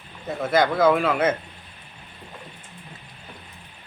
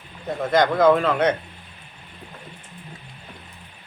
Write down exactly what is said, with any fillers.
แต่ก็แซ่บเพื่อเอาพี่น้องเลย